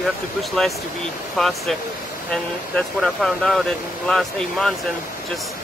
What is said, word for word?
You have to push less to be faster, and that's what I found out in the last eight months, and just